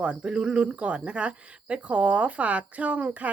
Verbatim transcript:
ก่อนไปลุ้นๆก่อนนะคะไปขอฝากช่องค่ะ